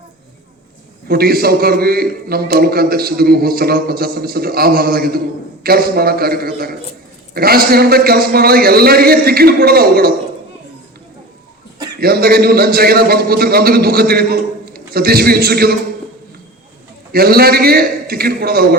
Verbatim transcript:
ಒಟ್ಟು ಈ ಸಾವುಕಾರ ಬಿ ನಮ್ಮ ತಾಲೂಕು ಅಧ್ಯಕ್ಷರು ಹೋದ್ಸಲ ಪಂಚಾಯತ್ ಸಮಿತಿ ಆ ಭಾಗದಾಗಿದ್ರು ಕೆಲಸ ಮಾಡೋ ಕಾರ್ಯಕರ್ತಾರ ರಾಜಕಾರಣದಾಗ ಕೆಲಸ ಮಾಡೋ ಎಲ್ಲರಿಗೆ ಟಿಕೆಟ್ ಕೊಡೋದು ಅವಘಡಪ್ಪ. ಎಂದಾಗ ನೀವು ಲಂಚ್ ಆಗಿನ ಬಂದು ಕೂತ್ರೆ ನಮ್ದು ದುಃಖ ತಿಳಿತು. ಸತೀಶ್ ಬಿ ಇಚ್ಛುಕಿದ್ರು ಎಲ್ಲರಿಗೆ ಟಿಕೆಟ್ ಕೊಡೋದು ಅವಘಡ.